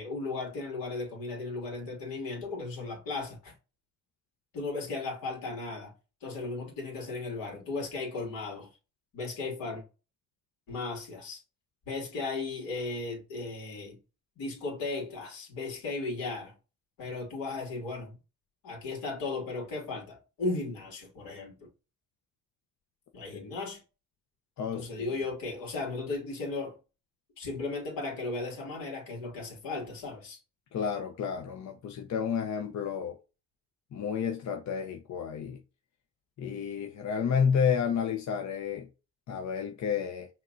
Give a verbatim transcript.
un lugar tiene lugares de comida, tiene lugares de entretenimiento, porque eso son las plazas. Tú no ves que haga falta nada. Entonces, lo mismo tú tienes que hacer en el barrio. Tú ves que hay colmados, ves que hay farmacias, ves que hay eh, eh, discotecas, ves que hay billar, pero tú vas a decir, bueno, aquí está todo, pero ¿qué falta? Un gimnasio, por ejemplo. No hay gimnasio. Entonces digo yo que, o sea, no te estoy diciendo simplemente para que lo veas de esa manera, que es lo que hace falta, ¿sabes? Claro, claro, me pusiste un ejemplo muy estratégico ahí y realmente analizaré a ver qué,